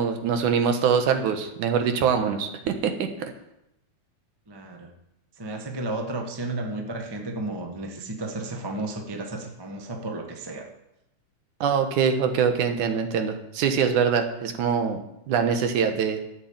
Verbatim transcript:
Nos unimos todos al bus. Mejor dicho, vámonos. Claro. Se me hace que la otra opción era muy para gente como necesita hacerse famoso, quiere hacerse famosa por lo que sea. Ah, ok, ok, ok, entiendo, entiendo. Sí, sí, es verdad. Es como la necesidad de